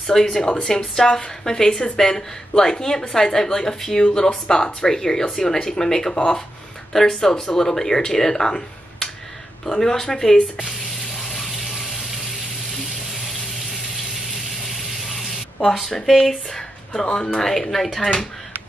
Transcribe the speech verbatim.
Still using all the same stuff. My face has been liking it, besides I have like a few little spots right here. You'll see when I take my makeup off that are still just a little bit irritated. Um, but let me wash my face. Washed my face, put on my nighttime